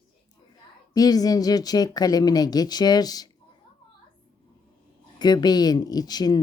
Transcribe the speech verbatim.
Bir zincir çek, kalemine geçir. Göbeğin içinden